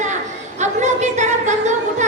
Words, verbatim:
अपनों की तरफ बंदूक उठा